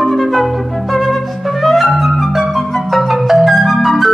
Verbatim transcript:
(no speech)